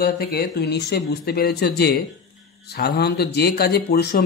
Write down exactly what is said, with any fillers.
থেকে তুই নিশ্চয়ই বুঝতে পেরেছ যে সাধারণত যে কাজে পরিশ্রম